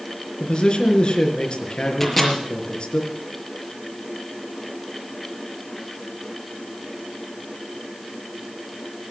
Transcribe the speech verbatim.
The position of the ship makes the casual transport that still...